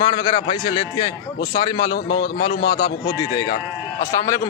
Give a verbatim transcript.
सामान वगैरह भाई से लेती हैं वो सारी मालूम मालूमात आपको खुद ही देगा। अस्सलाम वालेकुम।